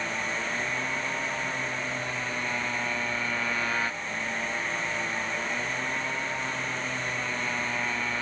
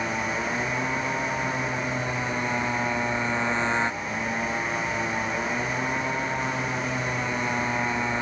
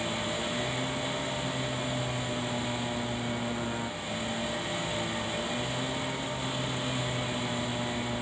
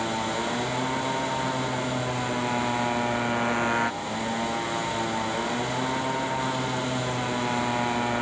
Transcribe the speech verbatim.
(no speech)